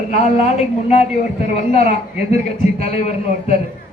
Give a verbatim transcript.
நாலு நாளைக்கு முன்னாடி ஒருத்தர் வந்தாராம், எதிர்கட்சி தலைவர்னு ஒருத்தர்.